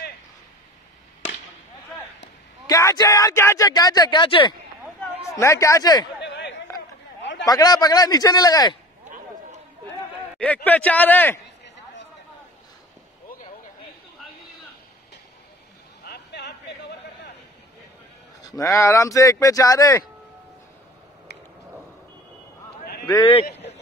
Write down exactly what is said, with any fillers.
Catch है यार, catch है, कैच है, कैच है, नहीं कैच है, पकड़ा पकड़ा, नीचे नहीं लगाए। एक पे चार है, नहीं आराम से, एक पे चार है। देख